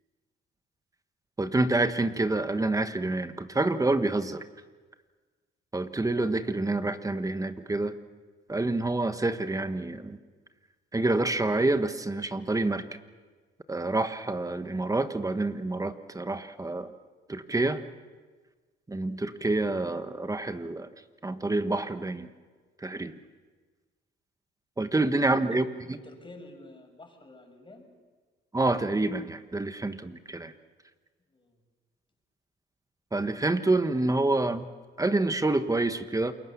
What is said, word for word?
قلت له: أنت قاعد فين كده؟ قال لي: أنا قاعد في اليونان. كنت فاكره في الأول بيهزر، فقلت له: إيه اللي وداك اليونان؟ رايح تعمل إيه هناك وكده؟ فقال لي إن هو سافر يعني هجرة غير شرعية بس مش عن طريق مركب. آه، راح آه، الإمارات، وبعدين الإمارات راح آه، تركيا، ومن تركيا راح ال... عن طريق البحر باين تقريبا. قلت له: الدنيا عاملة إيه وكده؟ من تركيا للبحر اليونان. آه تقريبا يعني ده اللي فهمته من الكلام. فاللي فهمته إن هو قال لي إن الشغل كويس وكده،